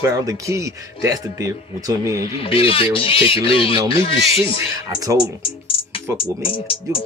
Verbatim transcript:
Found the key. That's the difference between me and you, Dead Barry. You take the living on me, you see. I told him, fuck with me. You